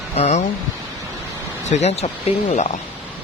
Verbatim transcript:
áo thời gian shoppingเหรอ